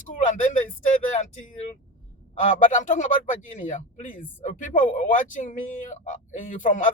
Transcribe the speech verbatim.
school and then they stay there until, uh, but I'm talking about Virginia, please. Uh, people watching me uh, from other